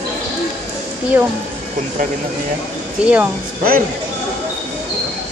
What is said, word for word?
Piyong. Kontra gina niya. Piyong. Smile.